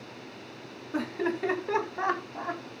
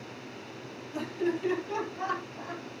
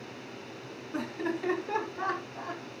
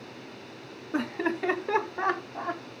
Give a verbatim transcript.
(no speech)